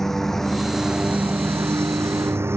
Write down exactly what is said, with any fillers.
(no speech)